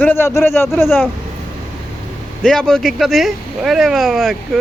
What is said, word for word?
দূরে যাও দূরে যাও দূরে যাও। দেখি আপু কেকটা দেখি। আরে বাবা।